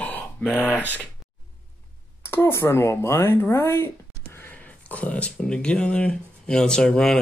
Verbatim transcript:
Mask. Girlfriend won't mind, right? Clasp them together. Yeah, it's ironic.